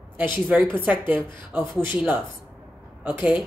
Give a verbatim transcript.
And she's very protective of who she loves. Okay?